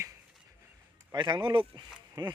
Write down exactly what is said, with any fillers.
ไปทางโน้นลูก